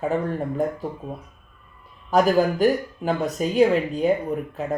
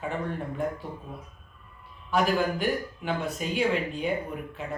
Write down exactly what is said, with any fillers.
கடவுள் நம்மளை தூக்குவோம். அது வந்து நம்ம செய்ய வேண்டிய ஒரு கடமை.